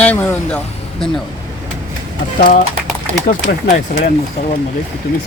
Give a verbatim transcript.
न्याय मिळवून द्यावा. धन्यवाद. आता एकच प्रश्न आहे सगळ्यांना सर्वांमध्ये की तुम्ही